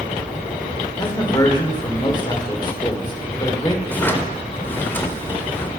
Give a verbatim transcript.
That's the version for most Catholic schools, but it makes